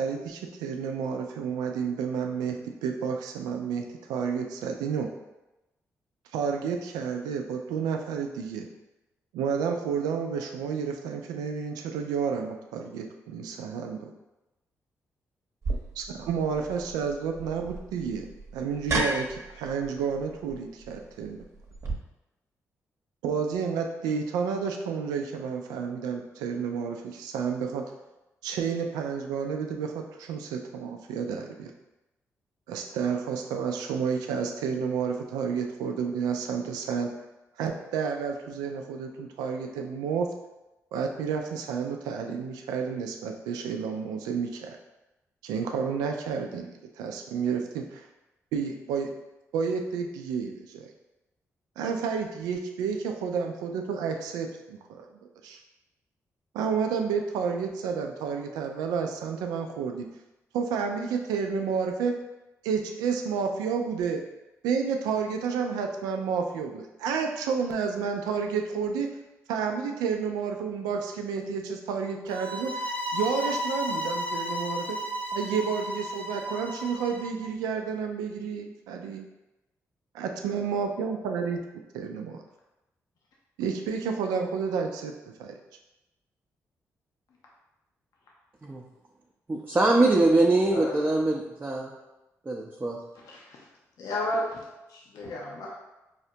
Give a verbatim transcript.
خریدی که ترن معارفه اومدیم به من مهدی به باکس من مهدی تارگت زدین و تارگت کرده با دو نفر دیگه. اومدم خوردم و به شما گرفتم که نمیدونین چرا یارم رو تارگت کنین سهند و سهند معارفش جذاب نبود دیگه، همینجوری علکی پنجگانه تولید کرد ترن. بازی انقدر دیتا نداشت تا اونجایی که من فهمیدم تو ترن معارفه که سهند بخواد چین پنجگانه بده بخواد توشون سه تا مافیا در بیاره. پس درخواستم از شمایی که از ترن معارفه تارگت خورده بودین از سمت سهند، حداقل تو ذهن خودتون تارگت مفت باید میرفتین سهند رو تحلیل میکردین، نسبت بهش اعلام موضع میکردین که این کار رو نکردین دیگه. تصمیم گرفتین با با یه عده دیگه ای بجنگین. من فرید یک به یک خودم خودتو اکسپت میکنم داداش. من اومدم به تارگت زدم، تارگت اول رو از سمت من خوردی، تو فهمیدی که ترن معارفه اچ اس مافیا بوده، بین تارگتاش هم حتما مافیا بوده. اد چون از من تارگت خوردی فهمیدی ترن معارفه اون باکس که مهدی اچ اس تارگت کرده بود یارش من بودم ترن معارفه. و یه بار دیگه صحبت کنم چی میخوای بگیری گردنم بگیری فرید؟ حتما مافیام فرید بود ترن معارفه. یک به یک خودم خودت اکسپت فرید. سهم میدی ببینی بهت بدم به سهم بده صحبت. اول چی بگم من